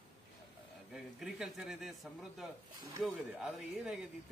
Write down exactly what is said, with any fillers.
Agriculture ಇದೆ, ಸಮೃದ್ಧ ಉದ್ಯೋಗ ಇದೆ. ಆದ್ರೆ ಏನಾಗಿದೆ